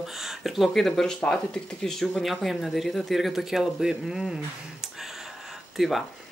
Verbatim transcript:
Ir plaukai dabar išstoti, tik tik išdžiūvo, nieko jam nedaryta, tai irgi tokie labai... Mm. Tai va.